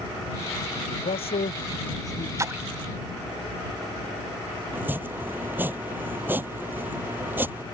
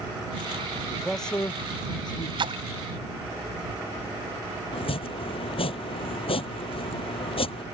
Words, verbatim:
Wasser.